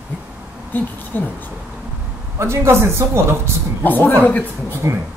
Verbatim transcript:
電気来てないんでしょ。あ、人活性そこはだからつくの。あ、それだけつくの。つくねん。